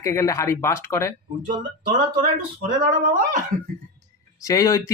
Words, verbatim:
কে গেলে হাড়ি বাস্ট করে। উজ্জ্বল তোরা তোরা একটু সরে দাঁড়া বাবা। সেই ঐতিহ্য